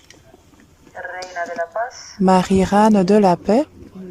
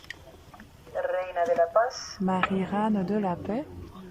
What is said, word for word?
Reina de la Paz, Marie-Reine de la Paix,